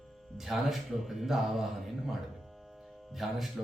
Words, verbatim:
ಧ್ಯಾನ ಶ್ಲೋಕದಿಂದ ಆವಾಹನೆಯನ್ನು ಮಾಡಬೇಕು. ಧ್ಯಾನ ಶ್ಲೋಕ